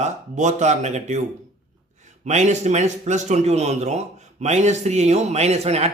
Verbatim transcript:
both are negative. Minus minus plus twenty-one வந்துரும். minus three ஐயும் minus one add